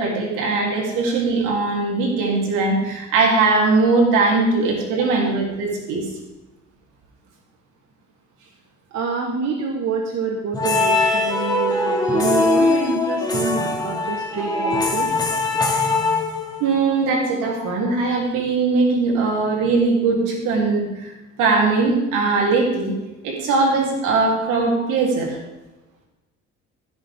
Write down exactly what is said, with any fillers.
Fatigue, and especially on weekends when I have more time to experiment with recipes. Uh, me too. What's your go-to dish when you are bored or into cinema or just craving food? Hmm, that's a tough one. I have been making a really good chicken farming uh, lately. It's always a crowd pleaser.